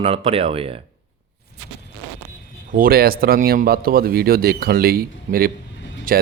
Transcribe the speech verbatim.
ਨਾਲ ਭਰਿਆ ਹੋਇਆ ਹੈ। ਹੋਰ ਇਸ ਤਰ੍ਹਾਂ ਦੀਆਂ ਵੱਧ ਤੋਂ ਵੱਧ ਵੀਡੀਓ ਦੇਖਣ ਲਈ ਮੇਰੇ